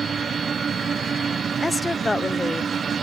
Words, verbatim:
Esther Butler Lee.